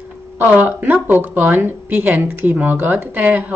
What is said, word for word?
A napokban pihent ki magad, de